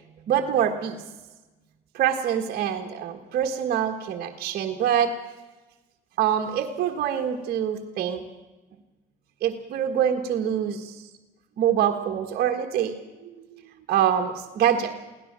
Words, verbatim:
but more peace, presence, and uh, personal connection. But um, if we're going to think, if we're going to lose mobile phones, or let's say um, gadget,